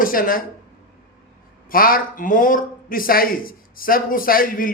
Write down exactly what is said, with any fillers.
question hai. For more precise, subgroup size will